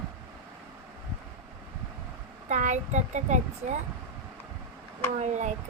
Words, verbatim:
താഴത്തെ കച്ച മുകളിലേക്ക്